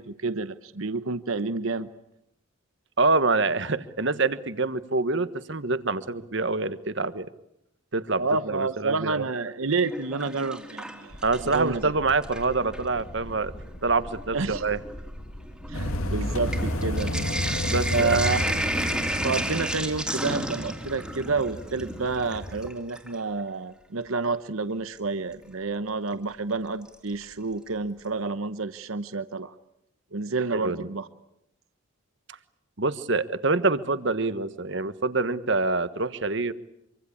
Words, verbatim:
وكده لابس بيقولوا كنتوا متقلين جامد. اه ما أنا- الناس يعني بتتجمد فوق، بيقولوا انت السم بتطلع مسافه كبيره قوي يعني، بتتعب يعني، تطلع اه بتطلع مسافه فالصراحة كبيره. انا قلقت ان انا اجرب يعني انا الصراحه مش الجرعة دي. طالبه معايا فرهده، انا طالع فاهم، طالع ابسط نفسي ولا ايه. بالظبط كده. بس يعني. آه، فقضينا تاني يوم في دهب زي ما قلت لك كده، والتالت بقى قررنا إن إحنا نطلع نقعد في اللاجونة شوية، اللي هي نقعد على البحر بقى نقضي الشروق كده، نتفرج على منظر الشمس وهي طالعة. ونزلنا حلو برضو ده. البحر. بص، طب انت بتفضل ايه مثلا؟ يعني بتفضل ان انت تروح شاليه